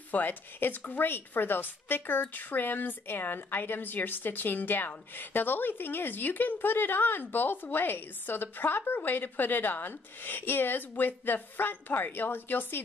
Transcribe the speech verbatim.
foot. It's great for those thicker trims and items you're stitching down. Now the only thing is you can put it on both ways. So the proper way to put it on is with the front part. You'll, you'll see